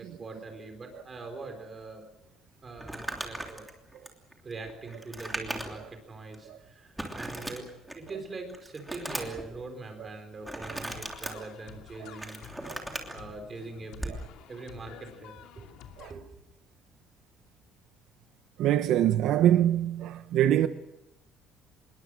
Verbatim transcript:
like quarterly, but I avoid uh, uh, like uh, reacting to the daily market noise. And uh, it is like setting a roadmap and uh, following it rather than chasing uh, chasing every every market trend. Makes sense. I've been reading